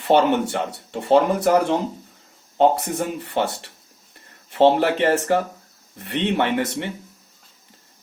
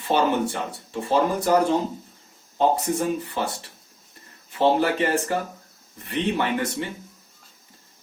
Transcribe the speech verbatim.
Formal charge. तो formal charge on oxygen first, formula क्या है इसका, V माइनस में